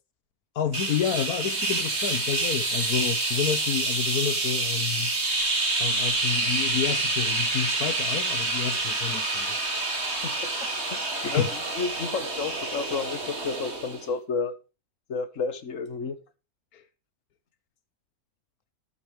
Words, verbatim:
Auf, ja, war richtig interessant, sehr geil. Also besonders die, also besonders so, ähm, auch auch die, die, die erste Theorie, die zweite auch, aber die erste besonders fand ich. Ja, die, die fand ich auch total so am Mikrotreffer, ich fand es auch sehr, sehr flashy irgendwie.